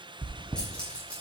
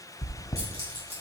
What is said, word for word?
(no speech)